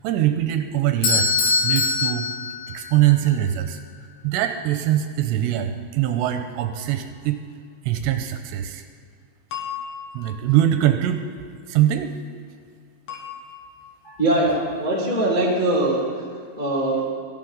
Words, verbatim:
when repeated over years, lead to exponential results. That patience is rare in a world obsessed with instant success. Like, do you want to conclude something? Yeah, yeah. What's your like uh, uh,